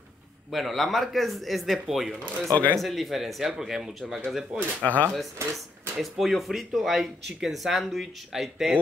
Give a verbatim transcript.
Bueno, la marca es, es de pollo, ¿no? Ese okay. es el diferencial porque hay muchas marcas de pollo. Ajá. Entonces es, es pollo frito, hay chicken sandwich, hay tenders.